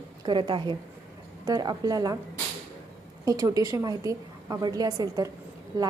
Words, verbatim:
करत आहे. तर आपल्याला ही छोटीशी माहिती आवडली असेल तर